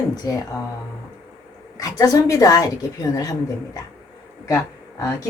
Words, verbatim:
이제 어, 가짜 선비다 이렇게 표현을 하면 됩니다. 그러니까 어,